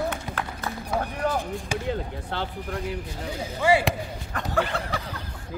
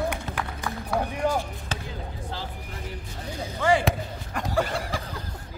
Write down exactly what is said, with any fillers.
बढ़िया लग गया, साफ सुथरा गेम खेलना।